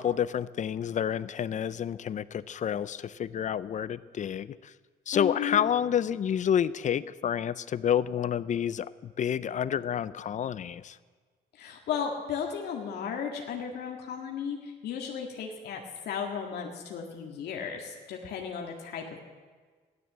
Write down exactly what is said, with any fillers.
couple different things, their antennas and chemical trails to figure out where to dig. So, how long does it usually take for ants to build one of these big underground colonies?